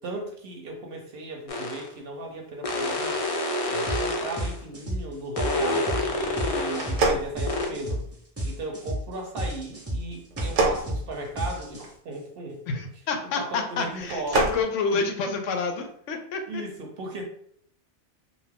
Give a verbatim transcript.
Tanto que eu comecei a perceber que não valia a pena pra mim comprar leite ninho no açaí peso. Então eu compro açaí e eu passo no supermercado e compro um. Você compra o leite pó separado? Isso, porque